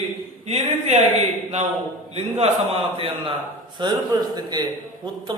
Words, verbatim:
ಈ ರೀತಿಯಾಗಿ ನಾವು ಲಿಂಗ ಸಮಾನತೆಯನ್ನ ಸರಿಪಡಿಸಲಿಕ್ಕೆ ಉತ್ತಮ